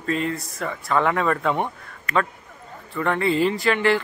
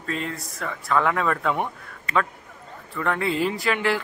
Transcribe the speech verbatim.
Piece చాలానే పెడతాము. But చూడండి ఏన్షియంట్ డేస్